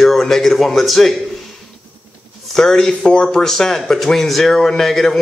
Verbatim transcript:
zero and negative one. Let's see. thirty-four percent between zero and negative one.